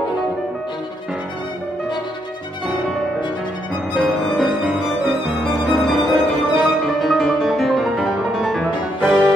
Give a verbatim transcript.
(no speech)